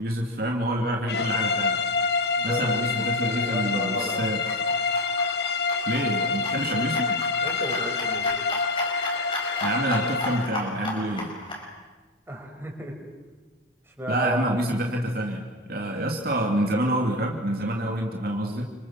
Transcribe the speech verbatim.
يوسف فاهم هو اللي بيعرف يعمل كل حاجه فعلا. مثلا ابو يوسف ده تلاقيه في الساب. ليه؟ ما بتحبش ابو يوسف؟ انت اللي بتحبه. يا عم انا التوب بتاعه بحبه ليه؟ لا يا عم اشمعنى؟ ابو يوسف ده في حته ثانيه. يا يا اسطى من زمان هو بيراب من زمان قوي، انت فاهم قصدي؟